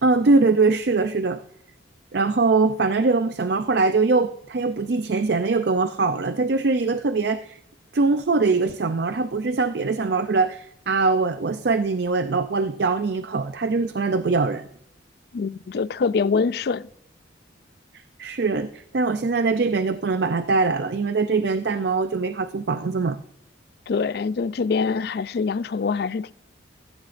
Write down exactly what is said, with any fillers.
嗯，对对对，是的，是的。然后反正这个小猫后来就又它又不计前嫌的又跟我好了，它就是一个特别忠厚的一个小猫，它不是像别的小猫似的啊，我我算计你，我老我咬你一口，它就是从来都不咬人。嗯，就特别温顺。是，但是我现在在这边就不能把它带来了，因为在这边带猫就没法租房子嘛。对，就这边还是养宠物还是挺